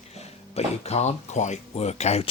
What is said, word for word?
but you can't quite work out